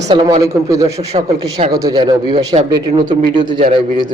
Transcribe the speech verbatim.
আসসালামু আলাইকুম প্রিয় দর্শক সকলকে স্বাগত জানাই অভিবাসী আপডেটের নতুন ভিডিওতে। যারা ভিডিওতে